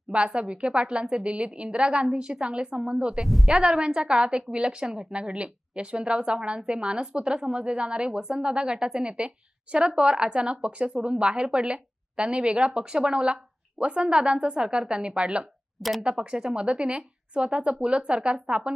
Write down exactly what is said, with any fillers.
बाळासाहेब विखे पाटलांचे दिल्लीत इंदिरा गांधींशी चांगले संबंध होते। या दरम्यानच्या काळात एक विलक्षण घटना घडली। यशवंतराव चव्हाणांचे मानसपुत्र समजले जाणारे वसंतदादा गटाचे नेते शरद पवार अचानक पक्ष सोडून बाहेर पडले। त्यांनी वेगळा पक्ष बनवला। वसंतदादांचं सरकार त्यांनी पाडलं। जनता पक्षाच्या मदतीने स्वतःचं पुलत सरकार स्थापन